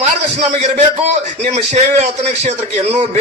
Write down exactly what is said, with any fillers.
ಮಾರ್ಗದರ್ಶನ ನಮಗಿರಬೇಕು. ನಿಮ್ಮ ಸೇವೆ ಆತನ ಕ್ಷೇತ್ರಕ್ಕೆ ಇನ್ನೂ